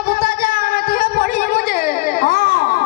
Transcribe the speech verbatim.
बुता जा मैं तुहे पढ़ी मुझे हां